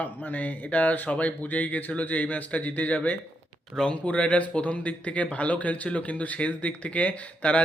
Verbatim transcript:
মানে এটা সবাই বুঝেই গেছিলো যে এই ম্যাচটা জিতে যাবে। রংপুর রাইডার্স প্রথম দিক থেকে ভালো খেলছিল, কিন্তু শেষ দিক থেকে তারা